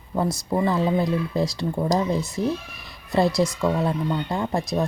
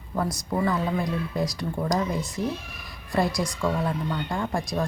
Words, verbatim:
One spoon అల్లం వెల్లుల్లి పేస్ట్ని కూడా వేసి ఫ్రై చేసుకోవాలన్నమాట. పచ్చివాసన